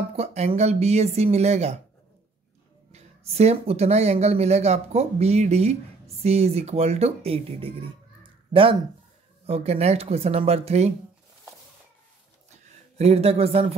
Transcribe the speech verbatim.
आपको angle B ए सी मिलेगा, same उतना ही एंगल मिलेगा आपको B D C is equal to eighty degree. Done. Okay, next question number three, read the question.